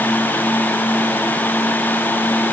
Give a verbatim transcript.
(no speech)